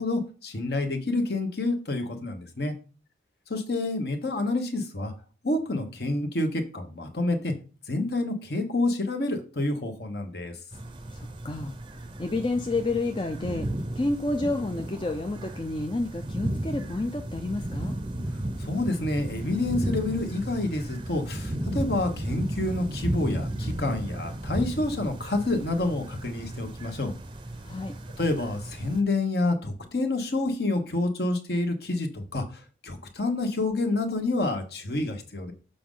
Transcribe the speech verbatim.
ほど信頼できる研究ということなんですね。そしてメタアナリシスは多くの研究結果をまとめて全体の傾向を調べるという方法なんです。そっか。エビデンスレベル以外で健康情報の記事を読むときに何か気をつけるポイントってありますか？そうですね、エビデンスレベル以外ですと、例えば研究の規模や期間や対象者の数なども確認しておきましょう。はい。例えば宣伝や特定の商品を強調している記事とか極端な表現などには注意が必要です。